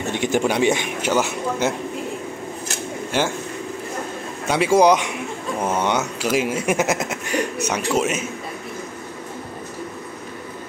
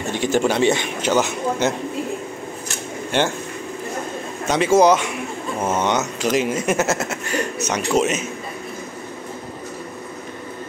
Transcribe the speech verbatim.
Jadi kita pun ambil lah, insya-Allah. Ya. Ya. Kita ambil kuah. Wah, kering ni. Sangkut ni.